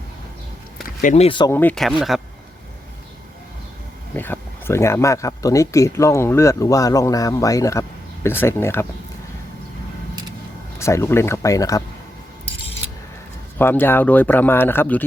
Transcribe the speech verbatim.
เป็นมีดทรงมีดแคมป์นะครับนี่ครับสวยงามมากครับตัวนี้กรีดร่องเลือดหรือว่าร่องน้ำไว้นะครับเป็นเส้นเนี่ยครับใส่ลูกเล่นเข้าไปนะครับความยาวโดยประมาณนะครับอยู่ที่